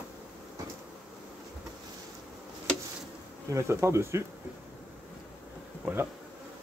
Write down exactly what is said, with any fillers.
Je vais mettre ça par-dessus. Voilà.